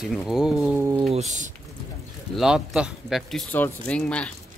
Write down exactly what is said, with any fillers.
दिनुहोस् ल त ब्याप्टिस्ट चर्च रेङमा